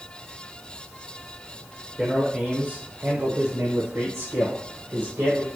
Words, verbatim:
General Ames handled his men with great skill. His dead